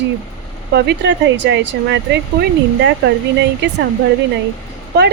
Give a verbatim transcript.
પવિત્ર થઈ જાય છે. માત્ર કોઈ નિંદા કરવી નહીં કે સાંભળવી નહીં,